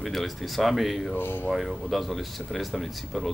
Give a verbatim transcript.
Vidjeli ste i sami, ovaj, odazvali su se predstavnici prvo